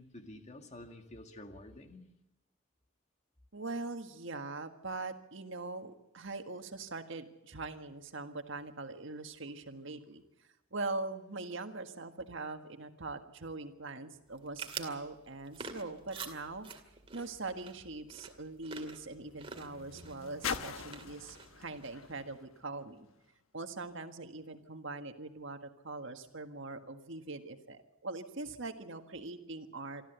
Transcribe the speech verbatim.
to detail suddenly feels rewarding. Well, yeah, but you know, I also started joining some botanical illustration lately. Well, my younger self would have, you know, thought drawing plants was dull and slow, but now, you know, studying shapes, leaves, and even flowers while sketching is kind of incredibly calming. Well, sometimes I even combine it with watercolors for more of vivid effect. Well, it feels like, you know, creating art